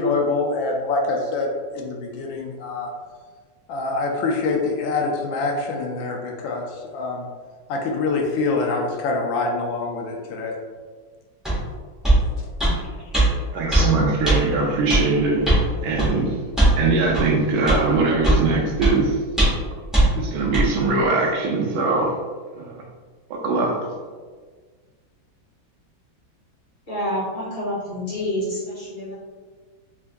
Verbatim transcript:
enjoyable, and like I said in the beginning, uh, uh, I appreciate that you added some action in there because um, I could really feel that I was kind of riding along with it today. Thanks so much, Greg. I appreciate it. And and yeah, I think uh, whatever's next is is going to be some real action. So uh, buckle up. Yeah, buckle up indeed, especially with